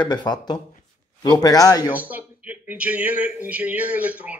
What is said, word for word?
Che avrebbe fatto? L'operaio? È stato ingegnere, ingegnere elettronico.